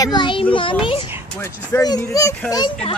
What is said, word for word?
Bye, Mommy. Which is very needed because in my